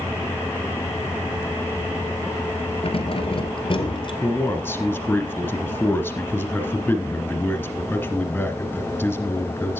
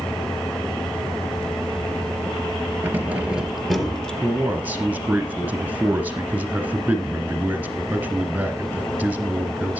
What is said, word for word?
For once, he was grateful to the forest because it had forbidden him to glance perpetually back at that dismal, ghost